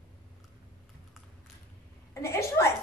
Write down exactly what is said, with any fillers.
And the Israelites